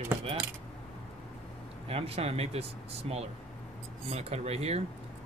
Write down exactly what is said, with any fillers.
Like that. And I'm just trying to make this smaller. I'm gonna cut it right here.